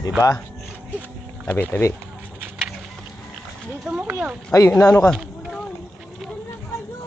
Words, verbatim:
Diba? Tabi, tabi. Dito mo kuya. Ay, inaano ka?